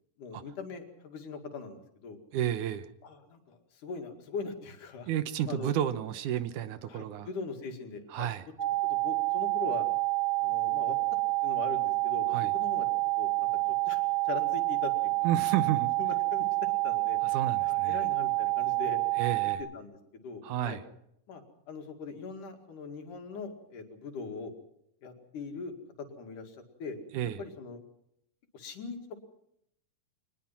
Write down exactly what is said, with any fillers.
もうあ。見た目白人の方なんですけど、ええええ。あ、なんかすごいなすごいなっていうか、ええ、きちんと武あの道の教えみたいなとこはい、ろが武道の精神で、ま、はい。どっちかっていうと、ぼその頃は、あの、ま、若かったっていうのはあるんですけど、ま、はい。僕の方がちょっとこう、なんかちょっちゃチャラついていたっていうか、そんな感じだったので、あ、そうなんですあ、偉いね。なみたいな感じでええええ。見てたんですけど、はい。はい。ま、あの、そこでいろんなその日本の、えっと、武道をやっている方とかもいらっしゃって、やっぱええ。りその、結構親日とか